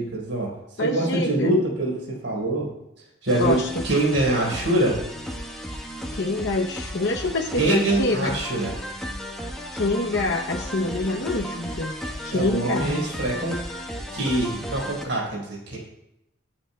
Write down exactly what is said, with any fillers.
Ó, você Foi gosta chique. de luta, pelo que você falou? Já viu Kengan Ashura? Kengan Ashura? Deixa eu pesquisar aqui. Kengan Ashura. Kengan, assim, eu não lembro. Kengan. Que, não com K, quer dizer que.